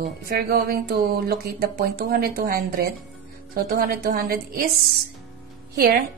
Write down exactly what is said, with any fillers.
If you're going to locate the point two hundred, two hundred, so two hundred, two hundred is here